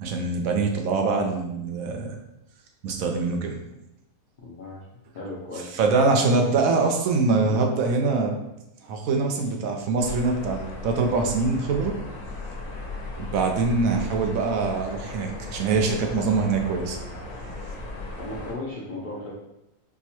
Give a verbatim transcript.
عشان يبقى يطلعوها بقى المستخدمين وكده. فده عشان ابداها اصلا هبدا هنا، هاخد هنا مثلا بتاع في مصر هنا بتاع تلات اربع سنين خبره، بعدين هحاول بقى اروح هناك عشان هي شركات معظمها هناك كويسه. ما تكونش الموضوع ده